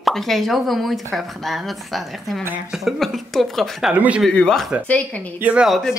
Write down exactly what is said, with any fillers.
Dat jij zoveel moeite voor hebt gedaan. Dat staat echt helemaal nergens op. Top grap. Nou, dan moet je weer een uur wachten. Zeker niet. Jawel, dit,